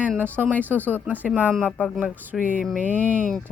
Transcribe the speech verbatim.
No, so may susuot na si mama pag nag-swimming.